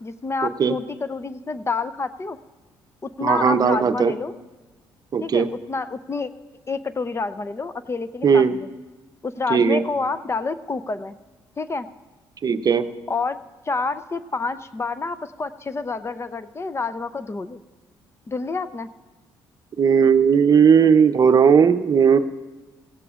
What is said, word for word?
जिसमें आप okay. रोटी कटोरी जिसमें दाल खाते हो उतना हाँ, आप राजमा ले लो, ठीक okay. है, उतना उतनी एक कटोरी राजमा ले लो अकेले के लिए काफी है। उस राजमे को आप डालो एक कुकर में, ठीक है ठीक है और चार से पांच बार ना आप उसको अच्छे से रगड़ रगड़ के राजमा को धो लो। धुल लिया आपने? धो रहा हूँ।